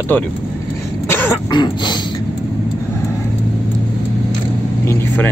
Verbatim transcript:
Indifferente